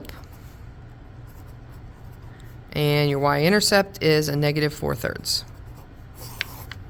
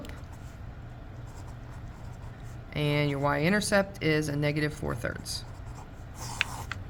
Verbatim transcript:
And your y-intercept is a negative four thirds.